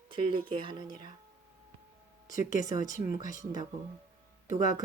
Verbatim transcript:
들리게 하느니라. 주께서 침묵하신다고 누가